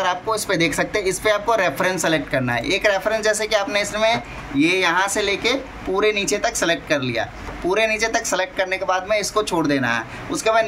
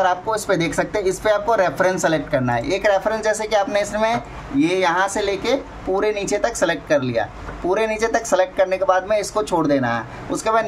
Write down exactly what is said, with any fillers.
आपको इस पे देख सकते हैं, इस पे आपको रेफरेंस सेलेक्ट करना है। एक रेफरेंस जैसे कि आपने इसमें ये यहाँ से लेके पूरे नीचे तक सेलेक्ट कर लिया। पूरे नीचे तक सेलेक्ट करने के बाद में इसको छोड़ देना है। उसके बाद